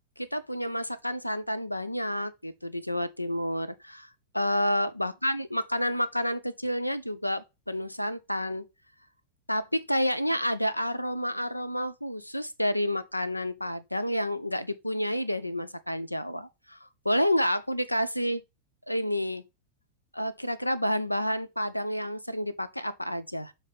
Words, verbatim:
Kita punya masakan santan banyak gitu di Jawa Timur, eee, bahkan makanan-makanan kecilnya juga penuh santan. Tapi kayaknya ada aroma-aroma khusus dari makanan Padang yang nggak dipunyai dari masakan Jawa. Boleh nggak aku dikasih ini, eee, kira-kira bahan-bahan Padang yang sering dipakai apa aja?